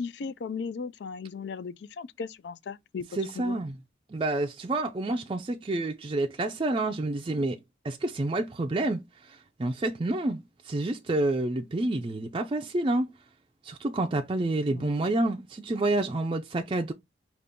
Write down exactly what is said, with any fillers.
kiffer comme les autres. Enfin, ils ont l'air de kiffer, en tout cas sur Insta, tous les C'est posts qu'on voit. ça. Bah, tu vois, au moins je pensais que, que j'allais être la seule, hein. Je me disais, mais est-ce que c'est moi le problème? Et en fait, non. C'est juste euh, le pays, il est, il est pas facile, hein. Surtout quand t'as pas les, les bons moyens. Si tu voyages en mode sac à dos,